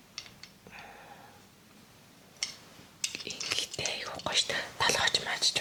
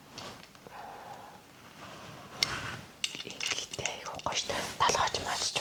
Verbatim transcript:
Ингэхдээ юу гоё штэ талгаж маажж